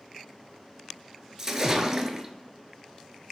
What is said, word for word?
(no speech)